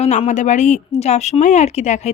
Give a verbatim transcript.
কারণ আমাদের বাড়ি যাওয়ার সময় আর কি দেখাই